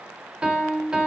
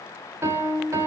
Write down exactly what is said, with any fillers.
(no speech)